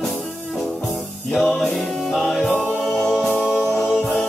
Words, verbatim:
You're in my home.